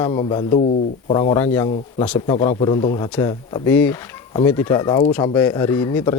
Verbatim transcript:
membantu orang-orang yang nasibnya kurang beruntung saja. Tapi kami tidak tahu sampai hari ini ternyata